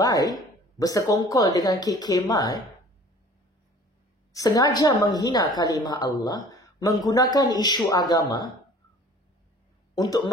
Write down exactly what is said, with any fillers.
Pai bersekongkol dengan K K Mai sengaja menghina kalimah Allah, menggunakan isu agama untuk